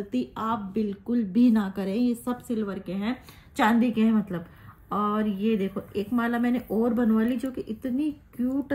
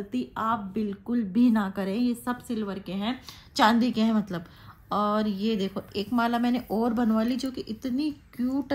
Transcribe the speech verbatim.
गलती आप बिल्कुल भी ना करें। ये सब सिल्वर के हैं, चांदी के हैं मतलब। और ये देखो एक माला मैंने और बनवा ली जो कि इतनी क्यूट